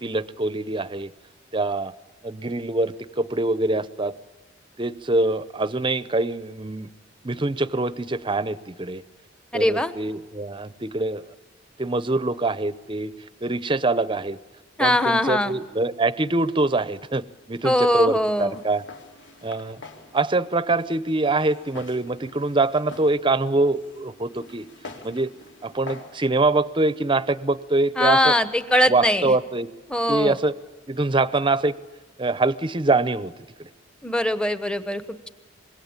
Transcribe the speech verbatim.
ती लटकवलेली आहे. त्या ग्रिलवरती कपडे वगैरे असतात. तेच अजूनही काही मिथुन चक्रवर्तीचे फॅन आहेत तिकडे. अरे तर वाह! ते अ, तिकडे ते मजूर लोकं आहेत, ते रिक्षा चालक आहेत. पण हां, हां, त्यांचा हां. जो ॲटिट्यूड तोच आहे. हो, मिथुन हो. चक्रवर्तीसारखा. अ, अशा प्रकारची ती आहेत ती मंडळी. मग तिकडून जाताना तो एक अनुभव होतो, की म्हणजे आपण एक सिनेमा बघतोय, की नाटक बघतोय ते असं हां, ते कळत नाही. वास्तवात आहे. हो. ते असं तिथून जाताना असं एक अ, हलकीशी जाणीव होती तिकडे. बरोबर, बरोबर. खूप